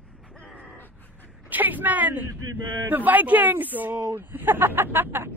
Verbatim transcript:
Cavemen! Cavemen! The Vikings!